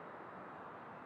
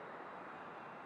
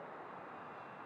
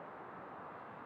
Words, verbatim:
(no speech)